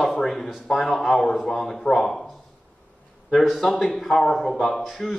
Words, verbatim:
suffering in his final hours while on the cross. There is something powerful about choosing